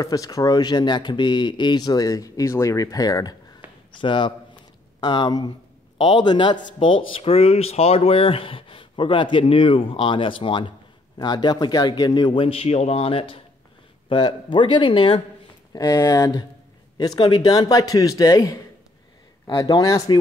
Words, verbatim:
surface corrosion that can be easily easily repaired. So um, all the nuts, bolts, screws, hardware, we're going to have to get new on this one. I uh, definitely got to get a new windshield on it, but we're getting there, and it's going to be done by Tuesday. Uh, don't ask me